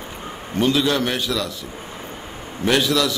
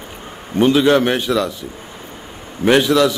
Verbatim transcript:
ముందుగా మేషరాశి మేషరాశి